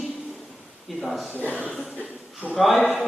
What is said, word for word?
і дасть. Шукайте